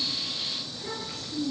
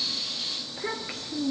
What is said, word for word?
Puppy